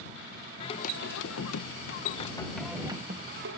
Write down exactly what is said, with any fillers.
(no speech)